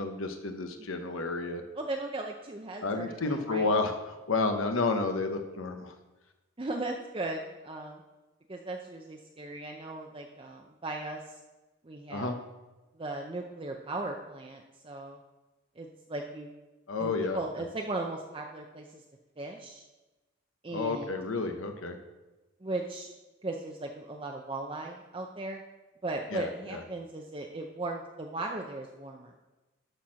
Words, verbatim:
them just in this general area. Well, they don't get, like, two heads I or haven't seen them anything, for a right? while while now. No, no, they look normal. Oh, that's good, um, because that's usually scary. I know, like, um, by us, we have Uh-huh. the nuclear power plant, so it's like you Oh, when yeah, people yeah. it's like one of the most popular places to fish, Oh, okay, and really? Okay. which 'cause there's, like, a lot of walleye out there, but what Yeah, yeah. happens is it it warms the water there is warmer.